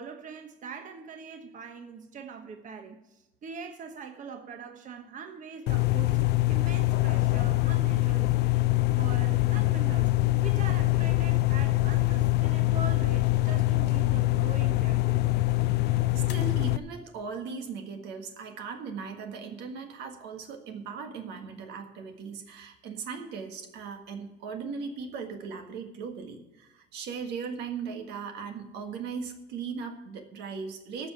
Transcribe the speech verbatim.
trends that encourage buying instead of repairing, creates a cycle of production and waste that puts immense pressure on minerals, oil, and minerals, which are exploited at unsustainable rates just to meet the growing demand. Still, even with all these negatives, I can't deny that the internet has also empowered environmental activities and scientists uh, and ordinary people to collaborate globally, share real time data, and organize cleanup d- drives, raise